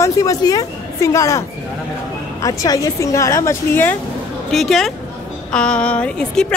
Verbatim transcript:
कौन सी मछली है? सिंघाड़ा। अच्छा, ये सिंघाड़ा मछली है, ठीक है। और इसकी